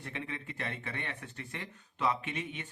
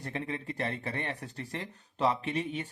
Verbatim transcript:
second grade की तैयारी कर रहे हैं एसएसटी से, तो आपके लिए ये